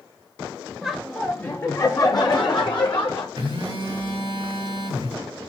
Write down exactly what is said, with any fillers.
(no speech)